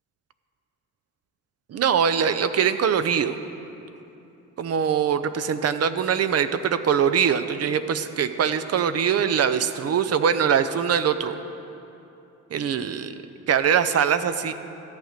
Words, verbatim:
No, y la- lo quieren colorido, como representando algún animalito, pero colorido. Entonces yo dije, pues, ¿qué, cuál es colorido? El avestruz, o bueno, el avestruz no el otro, el que abre las alas así.